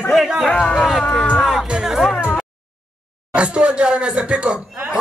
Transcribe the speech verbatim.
I told you I said pick up.